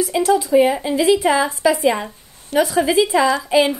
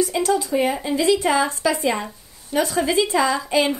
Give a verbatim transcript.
Introduire un visiteur spatial. Notre visiteur est un